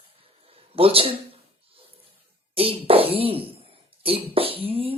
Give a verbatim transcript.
বলছেন এই ভীম এই ভীম